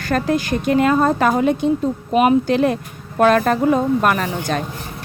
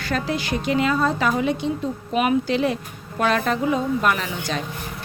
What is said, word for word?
একসাথে সেঁকে নেওয়া হয় তাহলে কিন্তু কম তেলে পরোটাগুলো বানানো যায়।